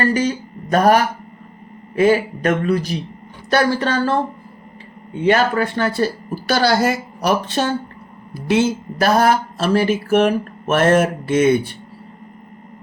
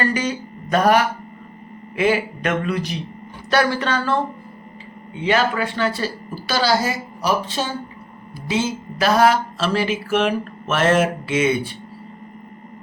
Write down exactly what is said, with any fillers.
D दहा A W G. तर मित्रांनो या प्रश्नाचे उत्तर आहे ऑप्शन डी दहा अमेरिकन वायर गेज.